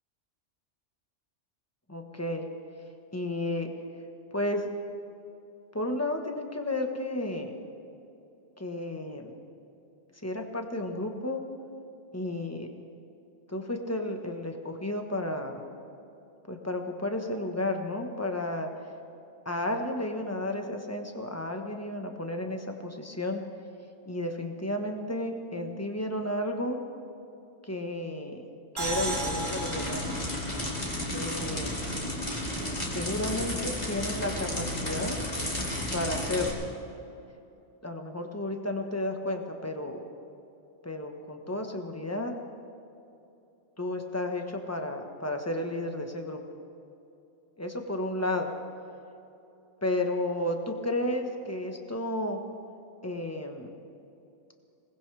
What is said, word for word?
Okey. Y, pues, por un lado tienes que ver que que si eras parte de un grupo y tú fuiste el el escogido para, pues, para ocupar ese lugar, ¿no? Para a alguien le iban a dar ese ascenso, a alguien iban a poner en esa posición, y definitivamente en ti vieron algo que que era diferente a los demás, porque seguramente tienes la capacidad para hacerlo. A lo mejor tú ahorita no te das cuenta, pero pero con toda seguridad tú estás hecho para para ser el líder de ese grupo. Eso por un lado. Pero, ¿tú crees que esto, em